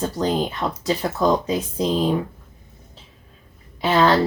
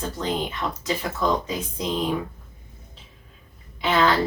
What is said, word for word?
irresistibly, how difficult they seem. And